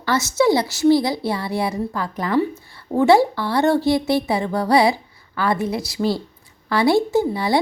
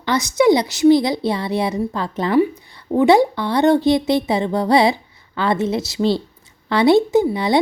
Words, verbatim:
அஷ்டலக்ஷ்மிகள் யார் யாருன்னு பார்க்கலாம். உடல் ஆரோக்கியத்தை தருபவர் ஆதிலட்சுமி. அனைத்து நலன்